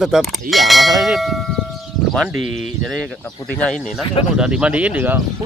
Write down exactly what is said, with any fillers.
Tetap. Iya, masalah ini belum mandi, jadi putihnya ini. Nanti kalau udah dimandiin juga